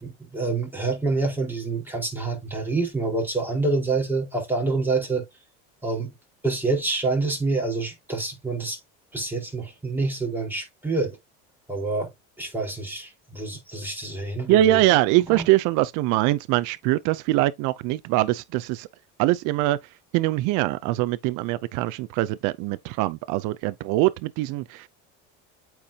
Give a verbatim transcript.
ähm, hört man ja von diesen ganzen harten Tarifen, aber zur anderen Seite auf der anderen Seite, ähm, bis jetzt scheint es mir, also, sch dass man das bis jetzt noch nicht so ganz spürt. Aber ich weiß nicht, wo s wo sich das so hin Ja, ja, bewegt. ja, ich verstehe schon, was du meinst. Man spürt das vielleicht noch nicht, weil das das ist alles immer hin und her, also mit dem amerikanischen Präsidenten, mit Trump. Also, er droht mit diesen